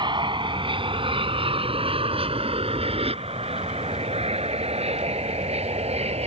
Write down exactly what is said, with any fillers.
(no speech)